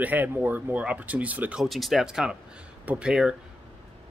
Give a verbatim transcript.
It had more more opportunities for the coaching staff to kind of prepare